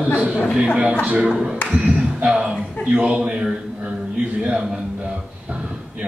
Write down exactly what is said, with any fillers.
came down to um, U Albany or, or U V M, and uh, you know.